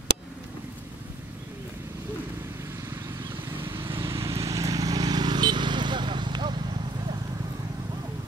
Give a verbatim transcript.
(no speech)